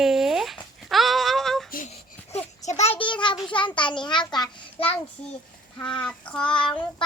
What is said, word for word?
เอ๋เอาเอาเอาสบายดีท่านผู้ชมตอนนี้เฮาก็ล่างชีพาของ